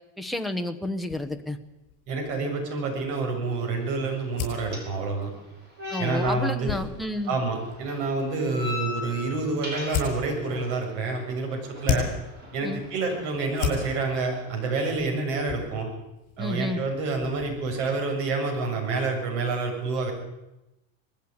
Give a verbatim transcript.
விஷயங்கள் நீங்க புரிஞ்சுக்கிறதுக்கு? எனக்கு அதிகபட்சம் பார்த்தீங்கன்னா, ஒரு மூ ரெண்டுலருந்து மூணு வாரம் எடுக்கும் அவ்வளோதான். ஓ! ஏன்னா நான் வந்து அவ்வளவுதான். ம். ஆமா. ஏன்னா நான் வந்து ஒரு இருபது வருடங்களா நான் ஒரே துறையில தான் இருக்கிறேன். அப்படிங்கிற பட்சத்தில, எனக்கு ம். கீழ இருக்கிறவங்க என்ன வேலை செய்றாங்க? அந்த வேலையில என்ன நேரம் எடுக்கும்? அ எனக்கு ம்ஹ்ம். வந்து அந்த மாரி இப்போ சில பேர் வந்து ஏமாத்துவாங்க. மேல இருக்கிற மேலாளர் பொதுவாவே